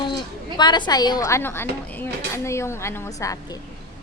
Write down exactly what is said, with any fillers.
Para sa'yo, ano, ano, ano yung ano mo sa akin?